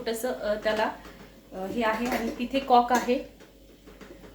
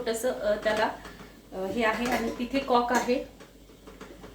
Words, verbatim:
छोटंसं त्याला हे आहे आणि तिथे कॉक आहे.